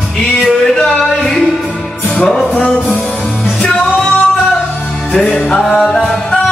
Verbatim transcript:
Khi ở đây có thầm cho ta để à là ta